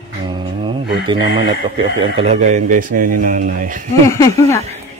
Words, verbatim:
Oh, buti naman at okay-okay ang kalagayan guys ngayon ni nanay.